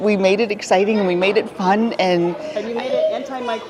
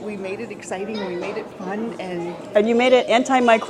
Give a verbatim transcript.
We made it exciting and we made it fun, and and you made it antimicrobial.